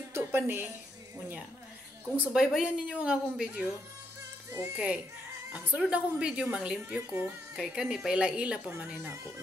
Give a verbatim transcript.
Tuk pa ni, unya. Kung subaybayan ninyo ang akong video, okay. Ang sunod akong video, manglimpyo ko, kay kani, pailaila pa manin ako.